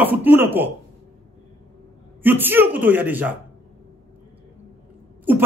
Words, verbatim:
pas foutre moun encore. Yo tue koto ya déjà.